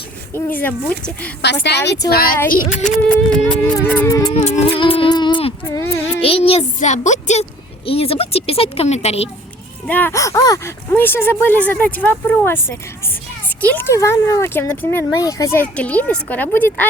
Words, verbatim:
И не забудьте поставить, поставить лайк. И... и не забудьте, и не забудьте писать комментарии. Да. А, мы еще забыли задать вопросы. Скільки вам років? Например, моей хозяйке Лиле скоро будет